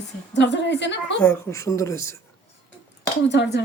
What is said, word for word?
ঝরঝরে হয়েছে না? হ্যাঁ, খুব সুন্দর হয়েছে, খুব ঝরঝরে।